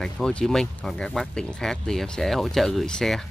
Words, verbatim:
thành phố Hồ Chí Minh. Còn các bác tỉnh khác thì em sẽ hỗ trợ gửi xe.